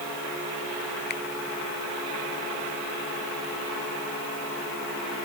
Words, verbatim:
(no speech)